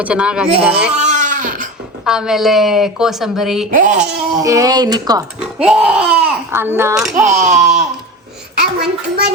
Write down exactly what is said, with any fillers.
ಚೆನ್ನಾಗಾಗಿದ್ದಾವೆ. ಆಮೇಲೆ ಕೋಸಂಬರಿ, ಏ ನಿಕ್ಕೋ, ಅನ್ನ